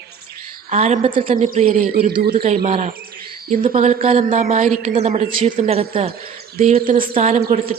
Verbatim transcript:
ആരംഭത്തിൽ തന്നെ പ്രിയരെ ഒരു ദൂത് കൈമാറാം. ഇന്ന് പകൽക്കാലം നാം ആയിരിക്കുന്ന നമ്മുടെ ജീവിതത്തിൻ്റെ അകത്ത് ദൈവത്തിന് സ്ഥാനം കൊടുത്തിട്ട്